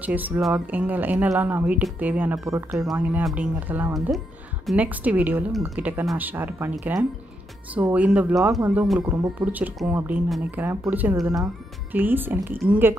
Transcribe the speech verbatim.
Purchase vlog எங்க என்னெல்லாம் நான் வீட்டுக்கு தேவையான பொருட்கள் வாங்கினேன் அப்படிங்கறதெல்லாம் வந்து நெக்ஸ்ட் வீடியோல உங்ககிட்ட நான் ஷேர் பண்ணிக்கிறேன். ஸோ இந்த vlog வந்து உங்களுக்கு ரொம்ப பிடிச்சிருக்கும் அப்படின்னு நினைக்கிறேன். பிடிச்சிருந்ததுன்னா ப்ளீஸ் எனக்கு இங்கே